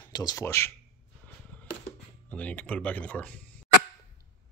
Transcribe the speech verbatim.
until it's flush. And then you can put it back in the car.